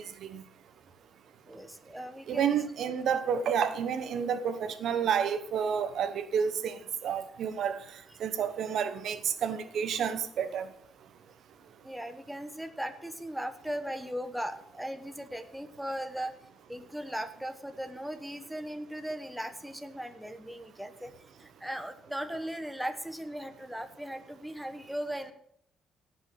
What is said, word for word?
Obviously. Yes. Uh, we can Even in the pro- yeah, even in the professional life, uh, a little sense of humor, sense of humor makes communications better. Yeah, we can say practicing laughter by yoga. Uh, It is a technique for the include laughter for the no reason into the relaxation and well-being. We can say, uh, not only relaxation we had to laugh, we had to be having yoga in